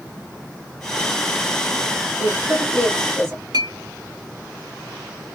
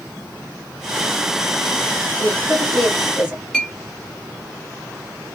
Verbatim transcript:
You couldn't be exquisite.